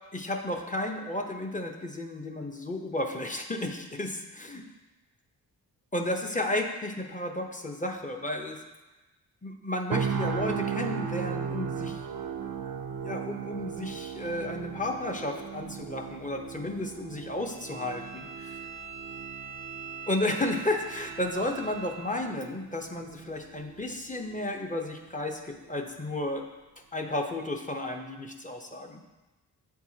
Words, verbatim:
Ich habe noch keinen Ort im Internet gesehen, in dem man so oberflächlich ist. Und das ist ja eigentlich eine paradoxe Sache, weil es, man möchte ja Leute kennenlernen, um sich, ja, um, um sich äh, eine Partnerschaft anzulachen oder zumindest um sich auszuhalten. Und dann, dann sollte man doch meinen, dass man vielleicht ein bisschen mehr über sich preisgibt, als nur ein paar Fotos von einem, die nichts aussagen.